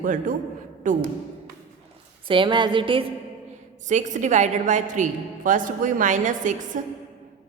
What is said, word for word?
equal to two. Same as it is six divided by three. First we minus six